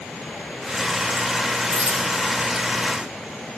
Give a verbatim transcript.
(no speech)